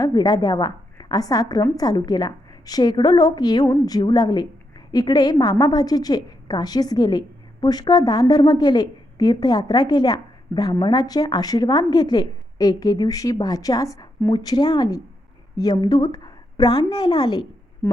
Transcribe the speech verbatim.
विडा द्यावा असा क्रम चालू केला. शेकडो लोक येऊन जीव लागले. इकडे मामाभाचीचे काशीस गेले, पुष्कळ दानधर्म केले, तीर्थयात्रा केल्या, ब्राह्मणाचे आशीर्वाद घेतले. एके दिवशी भाच्यास मुचऱ्या आली. यमदूत प्राण न्यायला आले.